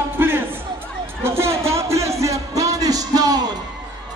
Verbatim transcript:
place. The four place they are banished down.